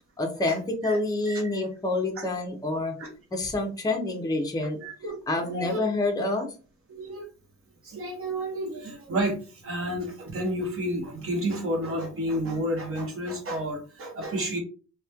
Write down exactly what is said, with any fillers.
authentically Neapolitan or has some trend ingredient I've never heard of? Right, and then you feel guilty for not being more adventurous or appreciate.